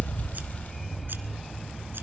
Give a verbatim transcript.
(no speech)